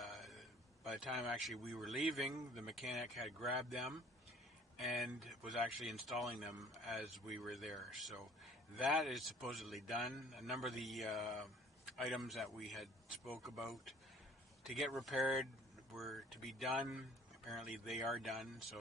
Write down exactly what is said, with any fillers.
by the time actually we were leaving, the mechanic had grabbed them and was actually installing them as we were there. So that is supposedly done. A number of the uh, items that we had spoke about to get repaired were to be done. Apparently they are done. So